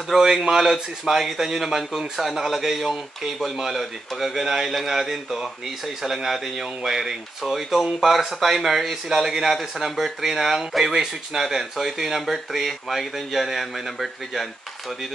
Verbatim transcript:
Sa drawing mga lods is makikita nyo naman kung saan nakalagay yung cable mga lodi. Pagaganahin lang natin to, ni-isa-isa lang natin yung wiring. So itong para sa timer is ilalagay natin sa number three ng three-way switch natin. So ito yung number three. Makikita nyo dyan, ayan, may number three dyan. So dito